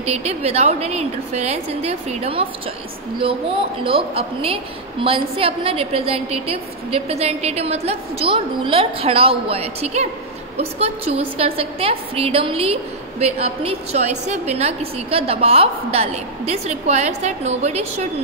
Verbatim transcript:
Without any interference in their freedom of choice. लोगों लोग अपने मन से अपना रिप्रेजेंटेटिव रिप्रेजेंटेटिव मतलब जो रूलर खड़ा हुआ है, ठीक है, उसको चूज़ कर सकते हैं फ्रीडमली, अपनी चॉइस से बिना किसी का दबाव डाले। This requires that nobody should